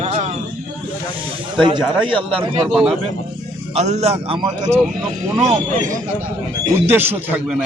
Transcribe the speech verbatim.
তাই যারাই আল্লাহর ঘর বানাবেন, আল্লাহ আমার কাছে অন্য কোনো উদ্দেশ্য থাকবে না।